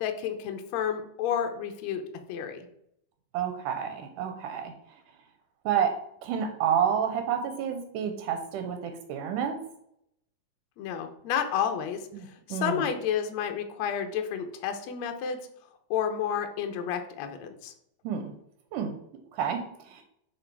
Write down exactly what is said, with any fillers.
that can confirm or refute a theory. Okay, okay. But can all hypotheses be tested with experiments? No, not always. Some Mm, ideas might require different testing methods or more indirect evidence. hmm. Hmm. Okay.